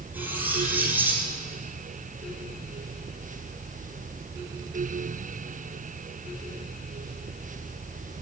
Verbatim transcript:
(no speech)